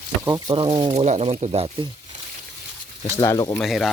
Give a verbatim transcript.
Ako, parang wala naman to dati. Mas lalo ko mahirap.